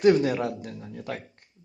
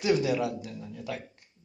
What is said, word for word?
aktywny radny, no nie tak